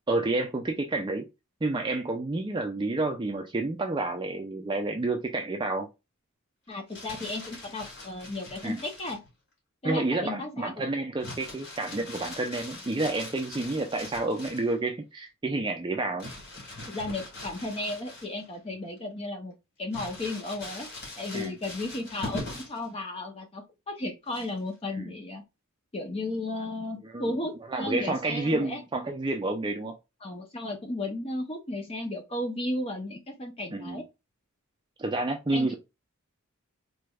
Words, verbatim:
Ờ, thì em không thích cái cảnh đấy, nhưng mà em có nghĩ là lý do gì mà khiến tác giả lại lại lại đưa cái cảnh ấy vào không? À, thực ra thì em cũng có đọc ờ, nhiều cái Ừ. phân tích á, tức Nhưng mà là ý là thấy bản tác giả bản thân cũng em cơ, cái cái cảm nhận của bản thân em ấy. Ý là em đang suy nghĩ là tại sao ông lại đưa cái cái hình ảnh đấy vào ấy. thực ra nếu bản thân em ấy, thì em cảm thấy đấy gần như là một cái màu phim của ông ấy. Tại Ừ. vì gần như khi nào ông cũng cho vào và nó cũng có thể coi là một Ừ. phần để ờ, kiểu như ờ, thu hút Nó là một ờ, cái người phong cách xem vậy riêng, ấy. phong cách riêng của ông đấy đúng không? Ờ, xong rồi cũng muốn ờ, hút người xem kiểu câu view vào những cái phân cảnh Ừ. đấy. Thật ra nhé, như em